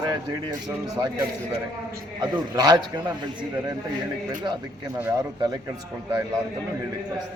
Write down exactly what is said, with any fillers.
J D S ಅನ್ನು ಸಹಕರಿಸಿದ್ದಾರೆ, ಅದು ರಾಜಕಾರಣ ಬೆಳೆಸಿದ್ದಾರೆ ಅಂತ ಹೇಳಿಕ್ ಬಯಸಿದ್ರೆ ಅದಕ್ಕೆ ನಾವು ಯಾರೂ ತಲೆ ಕೆಡಿಸ್ಕೊಳ್ತಾ ಇಲ್ಲ ಅಂತಲೂ ಹೇಳಿಕ್ ಬಯಸ್ತೀವಿ.